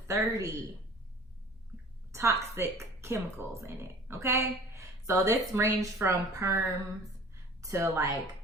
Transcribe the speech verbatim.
thirty toxic chemicals in it, okay? So this ranged from perms to like